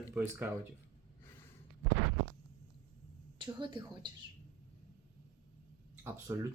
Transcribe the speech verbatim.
бойскаутів. Чого ти хочеш? Абсолютно.